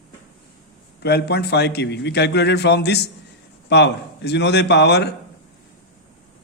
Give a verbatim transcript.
twelve point five K V. We calculated from this power. As you know, the power